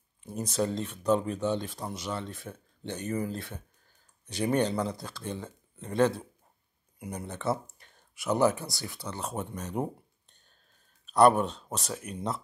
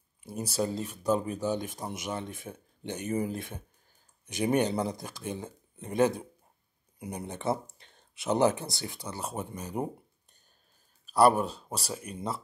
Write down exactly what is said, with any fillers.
الإنسان اللي في الدار البيضاء، اللي في طنجة، اللي في العيون، اللي في جميع المناطق ديال البلاد المملكة. إن شاء الله كنصيفط هاد الخوادم هادو عبر وسائل النقل.